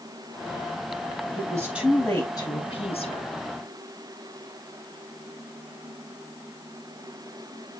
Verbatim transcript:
It was too late to appease her.